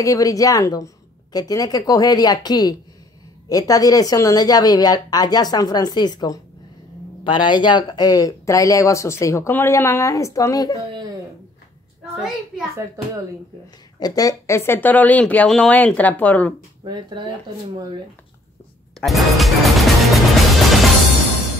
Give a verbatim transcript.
seguir brillando, que tiene que coger de aquí, esta dirección donde ella vive, allá San Francisco, para ella eh, traerle algo a sus hijos. ¿Cómo le llaman a esto, amiga? Olimpia. El sector de Olimpia. Este es el sector Olimpia, uno entra por... por detrás de estos inmuebles.